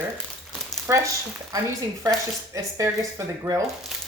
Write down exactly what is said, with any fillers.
Fresh, I'm using fresh asparagus for the grill.